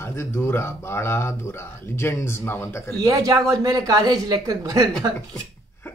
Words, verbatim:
ಅದು ದೂರ, ಬಹಳ ದೂರ. ಲಿಜೆಂಡ್ಸ್ ನಾವಂತ ಕರೀತೀವಿ. ಏಜ್ ಆಗೋದ್ಮೇಲೆ ಕಾಲೇಜ್ ಲೆಕ್ಕಕ್ಕೆ ಬರಲ್ಲ.